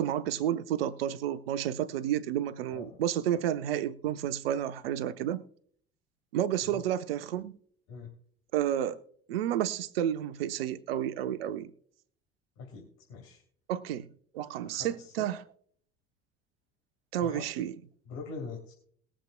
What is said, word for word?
معاك كاس ألفين وتلتاشر ألفين واتناشر الفتره ديت اللي هم كانوا وصلوا تاني فيها نهائي كونفرنس فاينل او حاجه شبه كده. مارك جاسول افضل لاعب في تاريخهم. آه ما بس ستيل هم فريق سيء قوي قوي قوي. اكيد ماشي. اوكي رقم ستة ستة وعشرين بروكلين نتس.